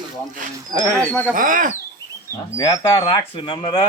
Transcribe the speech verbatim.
নেতা রাখছুন আপনারা